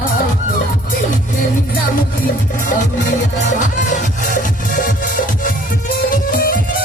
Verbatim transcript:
Nizamuddin Awliya